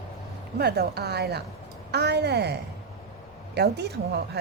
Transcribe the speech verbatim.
咁啊到 I 啦 ，I 咧有啲同學